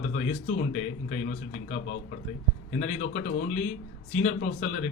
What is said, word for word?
ఇస్తూ ఉంటే ఇంకా యూనివర్సిటీ ఇంకా బాగుపడతాయి. ఎందుకంటే ఇది ఒక్కటి ఓన్లీ సీనియర్ ప్రొఫెసర్ల